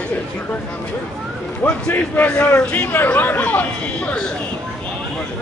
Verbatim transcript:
One cheeseburger! Cheeseburger!